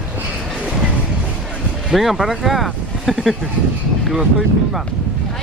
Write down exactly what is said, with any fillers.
Vengan para acá. Que lo estoy filmando.